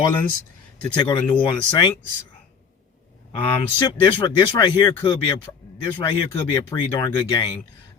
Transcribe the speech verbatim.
Orleans to take on the New Orleans Saints. Um, this this right here could be a this right here could be a pretty darn good game.